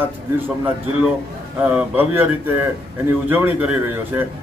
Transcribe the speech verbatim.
ગીર સોમનાથ જિલ્લો ભવ્ય રીતે એની ઉજવણી કરી રહ્યો છે।